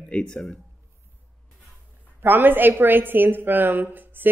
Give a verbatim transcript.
eight seven. Prom is April eighteenth from six